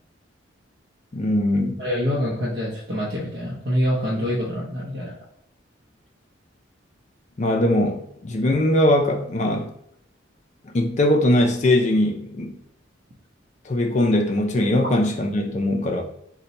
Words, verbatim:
うん。あれ違和感感じたらちょっと待てよみたいな。この違和感どういうことなんだみたいな。まあでも、自分がわか、まあ、行ったことないステージに飛び込んでてもちろん違和感しかないと思うから、